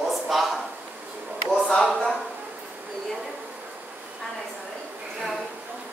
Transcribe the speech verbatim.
Voz baja. Voz alta.